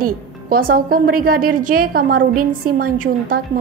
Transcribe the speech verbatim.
Kuasa hukum Brigadir J. Kamarudin Simanjuntak